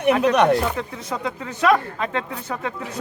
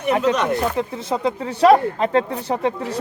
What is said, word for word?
সাতত্রিশ সাতত্রিশ আটত্রিশ সাতত্রিশ